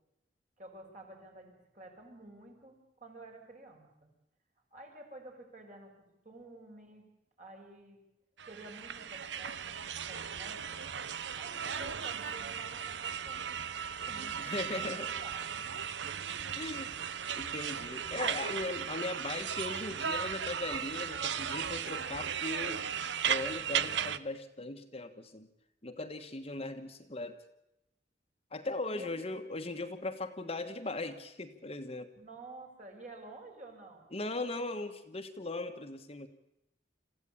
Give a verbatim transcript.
que eu gostava de andar de bicicleta muito quando eu era criança. Aí depois eu fui perdendo o costume, aí queria muito andar de Entendi. É, a minha bike hoje em dia ela já tá velhinha, não consegui trocar porque olha, cara, faz bastante tempo, assim. Nunca deixei de andar de bicicleta. Até hoje, hoje, eu- hoje em dia eu vou pra faculdade de bike, por exemplo. Nossa, e é longe ou não? Não, não, é uns dois quilômetros, assim,